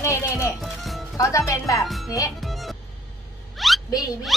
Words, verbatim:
เน่เน่เน่เขาจะเป็นแบบนี้บี้บี้